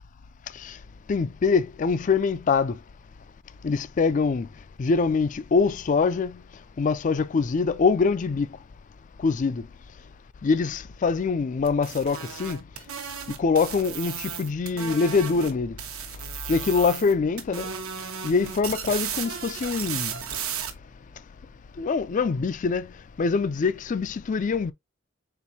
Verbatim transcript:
Tempê é um fermentado. Eles pegam geralmente ou soja, uma soja cozida, ou grão de bico cozido. E eles faziam uma maçaroca assim e colocam um tipo de levedura nele. E aquilo lá fermenta, né? E aí forma quase como se fosse um... Não, não é um bife, né? Mas vamos dizer que substituiria um